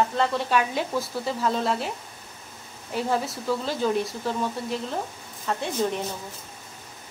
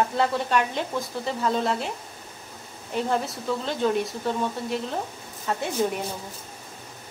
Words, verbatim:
পাতলা করে কাটলে পোস্ততে ভালো লাগে। এইভাবে সুতোগুলো জড়িয়ে সুতোর মতন যেগুলো হাতে জড়িয়ে নেব।